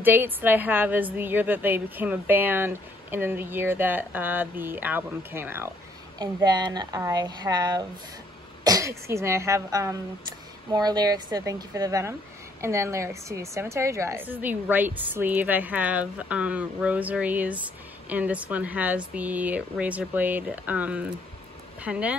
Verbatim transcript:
dates that I have is the year that they became a band and then the year that uh, the album came out. And then I have, excuse me, I have um, more lyrics to Thank You for the Venom, and then lyrics to Cemetery Drive. This is the right sleeve. I have um, rosaries, and this one has the razor blade um, pendant.